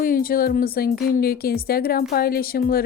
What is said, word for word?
Oyuncularımızın günlük Instagram paylaşımları